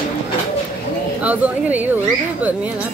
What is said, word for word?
I was only gonna eat a little bit, but man, that